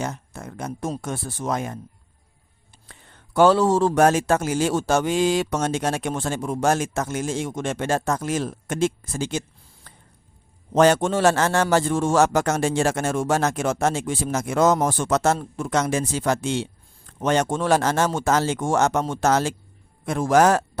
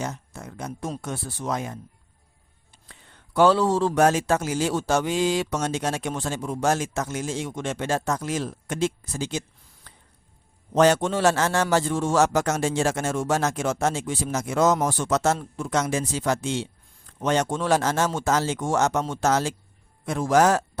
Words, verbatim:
ya, tergantung kesesuaian. Qauluhu rubba li taklili utawi pengandikana ke musannif rubba li taklili iku kudu peda taklil kedik sedikit. Wa yakunu lan ana majruruhu apa kang den jerakana rubba nakiratan iku isim nakira mausufatan tur kang den sifati. Wa yakunu lan ana muta'alliquhu apa muta'alliq ke rubba